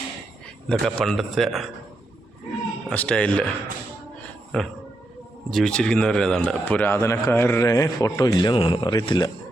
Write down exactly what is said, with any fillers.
ഇതൊക്കെ പണ്ടത്തെ സ്റ്റൈലിൽ ജീവിച്ചിരിക്കുന്നവരുടെ ഏതാണ്ട് പുരാതനക്കാരുടെ ഫോട്ടോ ഇല്ലെന്ന് തോന്നുന്നു, അറിയത്തില്ല.